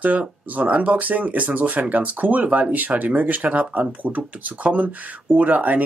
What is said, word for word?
So ein Unboxing ist insofern ganz cool, weil ich halt die Möglichkeit habe, an Produkte zu kommen oder eine